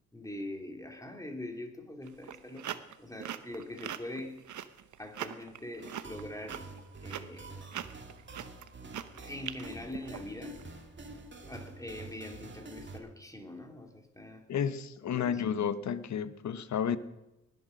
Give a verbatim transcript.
de, ajá, de, de YouTube, o sea, está, está loco. O sea, lo que se puede actualmente lograr eh, en general en la vida eh, mediante internet está loquísimo, ¿no? O sea, está... Es una ayudota que pues sabe